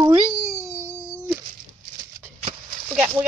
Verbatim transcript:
We got, we got